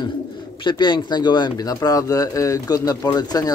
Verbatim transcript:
Przepiękne gołębie, naprawdę godne polecenia.